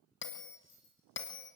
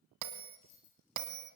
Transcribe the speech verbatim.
(no speech)